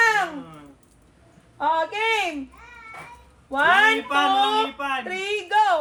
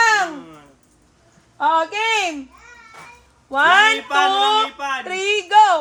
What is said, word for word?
Oh, game! One, two, three, go!